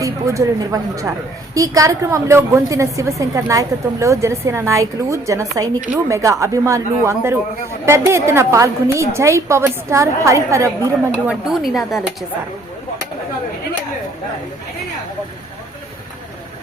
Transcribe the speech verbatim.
పూజలు నిర్వహించారు. ఈ కార్యక్రమంలో గొంతిన శివశంకర్ నాయకత్వంలో జనసేన నాయకులు, జన సైనికులు, మెగా అభిమానులు అందరూ పెద్ద ఎత్తున పాల్గొని జై పవర్ స్టార్ హరిహర వీరమల్లు అంటూ నినాదాలు చేశారు.